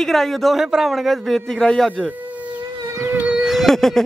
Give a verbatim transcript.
कराई दोवें भरावां ने बेइज्जती कराई अज।